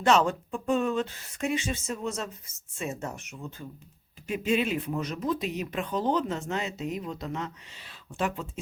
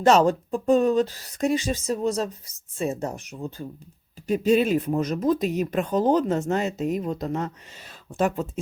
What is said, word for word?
Да, от, от скоріше всього за це, да, що от перелив може бути, їй прохолодно, знаєте, і от вона отак от